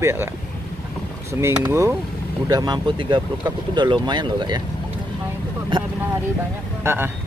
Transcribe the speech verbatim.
Ya kak, seminggu udah mampu tiga puluh cup itu udah lumayan loh kak ya. Lumayan itu kok benar-benar hari banyak. Ah, ah.